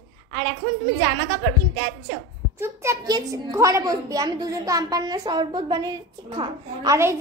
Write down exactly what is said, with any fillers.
আর এখন তুমি জামা কাপড় কিনতে যাচ্ছ, চুপচাপ গিয়ে ঘরে বসবি। আমি দুজনকে আম পান্নার শরবত বানিয়ে দিচ্ছি, খা। আর এই